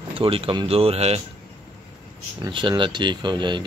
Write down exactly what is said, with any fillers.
थोड़ी कमज़ोर है, इंशाल्लाह ठीक हो जाएगी।